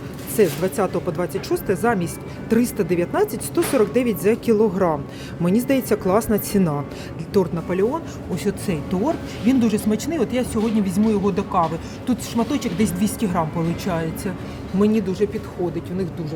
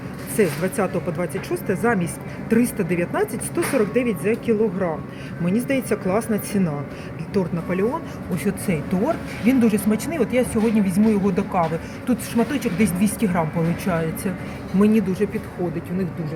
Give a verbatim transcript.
Це з двадцятого по двадцять шосте замість триста дев'ятнадцять – сто сорок дев'ять за кілограм. Мені здається, класна ціна. Торт Наполеон, ось оцей торт, він дуже смачний. От я сьогодні візьму його до кави. Тут шматочок десь двісті грам виходить. Мені дуже підходить, у них дуже